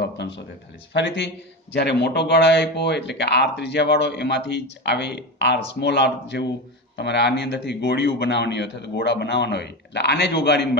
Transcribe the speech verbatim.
ત્રણસો તેતાલીસ. ફરીથી જ્યારે મોટો ગોળાયો આપ્યો એટલે કે આર ત્રિજ્યા વાળો એમાંથી જ આવી આર સ્મોલ આર જેવું તમારે આની અંદરથી ગોળીઓ બનાવવાની હોય અથવા ગોળા બનાવવાનો હોય એટલે આને જ ઓગાડીને